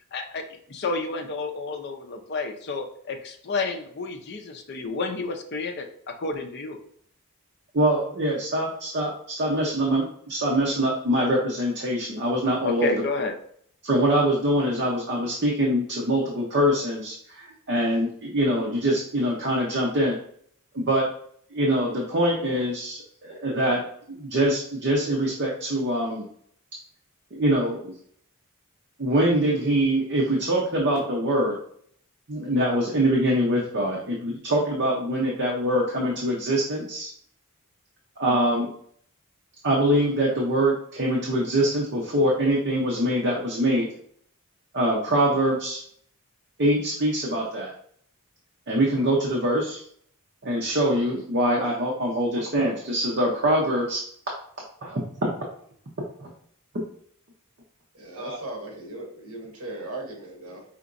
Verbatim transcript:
I, I, so you went all, all over the place. So explain, who is Jesus to you, when he was created, according to you? Well, yeah, stop, stop, stop messing up, stop messing up my representation. I was not all okay, over. Go ahead. From what I was doing is I was, I was speaking to multiple persons, and you know, you just, you know, kind of jumped in. But you know, the point is that just, just in respect to, um, you know, when did he? If we're talking about the Word that was in the beginning with God, if we're talking about when did that Word come into existence? Um, I believe that the Word came into existence before anything was made that was made. Uh, Proverbs eight speaks about that. And we can go to the verse and show you why I, I hold this stance. This is uh, Proverbs. Yeah, that sounds like a Unitarian argument, though.